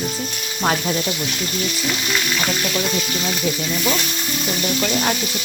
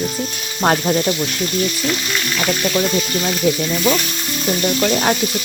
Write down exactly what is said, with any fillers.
দিয়েছি, মাছ ভাজাটা বসিয়ে দিয়েছি। এক একটা করে ভেটকি মাছ ভেজে নেব সুন্দর করে। আর কিছু